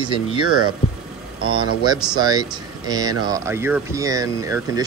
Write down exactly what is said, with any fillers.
in Europe on a website, and a, a European air conditioning